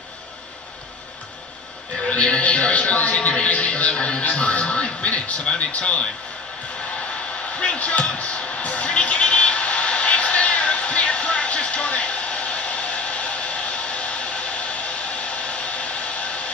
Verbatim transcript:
Five minutes of added time. Real chance. Can he get it in? It's there, and Peter Crouch has got it.